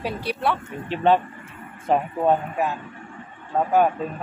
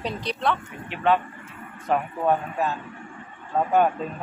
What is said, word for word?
เป็นกิฟล็อกเป็นกิฟล็อกสองตัวเหมือนกันแล้วก็ดึง